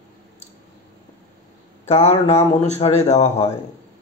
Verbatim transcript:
কার নাম অনুসারে দেওয়া হয়?